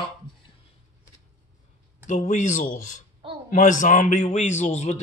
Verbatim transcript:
The weasels. Oh. My zombie weasels with